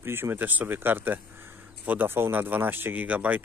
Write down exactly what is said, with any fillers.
Kupiliśmy też sobie kartę Vodafona dwanaście gigabajtów.